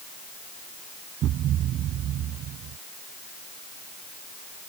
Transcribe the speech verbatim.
(no speech)